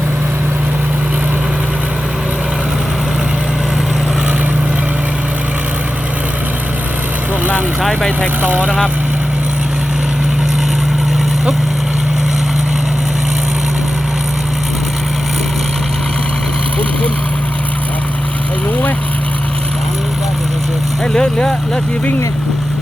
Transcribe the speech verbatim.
ช่วงล่างใช้ใบแท็กต่อนะครับปึ๊บคุณคุณไปรู้ไหมให้เหลือเหลือเหลือกี่วิ่งนี่